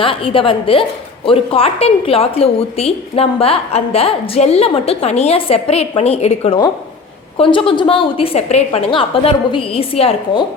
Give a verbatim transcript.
இதை வந்து ஒரு காட்டன் கிளாத்தில் ஊற்றி நம்ம அந்த ஜெல்லை மட்டும் தனியாக செப்பரேட் பண்ணி எடுக்கணும். கொஞ்சம் கொஞ்சமாக ஊற்றி செப்பரேட் பண்ணுங்கள், அப்போ தான் ரொம்பவே ஈஸியாக இருக்கும்.